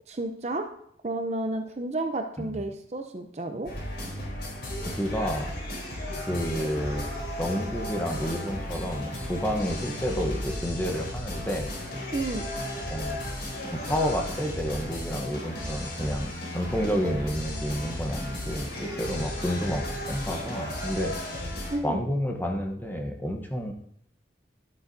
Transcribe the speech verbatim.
진짜? 그러면은 궁전 같은 게 있어, 진짜로? 여기가 그 영국이랑 일본처럼 도감이 실제로 이렇게 존재를 하는데 음. 어, 파워가 셀 때 영국이랑 일본처럼 그냥 전통적인 의미가 있는 건 아니고 실제로 막 돈도 많고 세다가 근데 왕궁을 봤는데 엄청